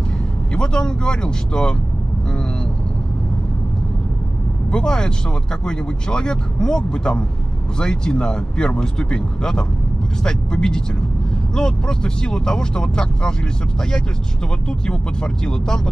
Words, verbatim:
И вот он говорил, что бывает, что вот какой-нибудь человек мог бы там зайти на первую ступеньку, да, там, стать победителем. Но вот просто в силу того, что вот так сложились обстоятельства, что вот тут ему подфартило, там